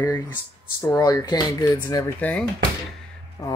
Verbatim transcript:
Here you can store all your canned goods and everything.